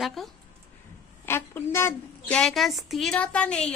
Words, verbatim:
দেখো এক জায়গা স্থিরতা নেই।